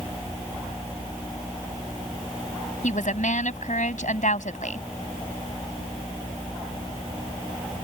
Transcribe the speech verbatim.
He was a man of courage, undoubtedly.